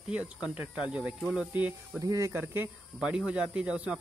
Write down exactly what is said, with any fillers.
है, कॉन्ट्रेक्टाइल जो वैक्यूल होती है वो धीरे धीरे करके बड़ी हो जाती है। जब उसमें आप